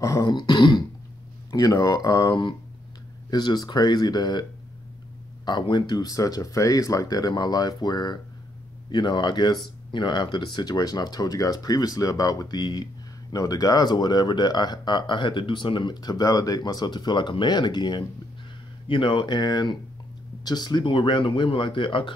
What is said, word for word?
Um, you know, um, it's just crazy that I went through such a phase like that in my life where, you know, I guess, you know, after the situation I've told you guys previously about with the, you know, the guys or whatever, that I, I, I had to do something to validate myself to feel like a man again, you know, and just sleeping with random women like that, I